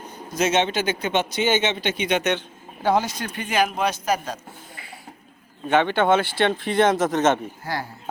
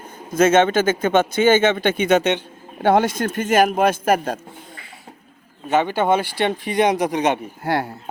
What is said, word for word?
যে গাভীটা দেখতে পাচ্ছি এই গাভীটা কি জাতের? এটা হলস্টিয়ান ফ্রিজিয়ান, বয়স চার দাঁত। গাভীটা হলস্টিয়ান ফ্রিজিয়ান জাতের গাভী। হ্যাঁ হ্যাঁ।